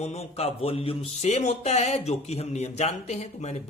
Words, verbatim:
दोनों का volume same होता है, जो कि हम नियम जानते हैं। तो मैंने